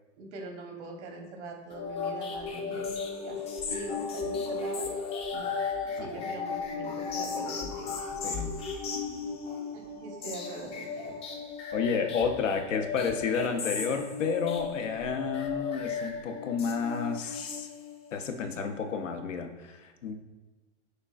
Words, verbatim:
Pero no me puedo quedar encerrada toda mi vida, nadie quiere que así vas a estar encerrada. No, sí, prefiero morir, estoy de acuerdo contigo. Sí. Estoy de acuerdo contigo. Oye, otra que es parecida a la anterior, pero eh, es un poco más, te hace pensar un poco más. Mira,